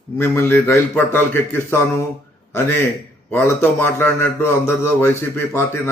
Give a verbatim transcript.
మిమ్మల్ని రైలు పట్టాలకు ఎక్కిస్తాను అని వాళ్లతో మాట్లాడినట్టు అందరితో వైసీపీ పార్టీ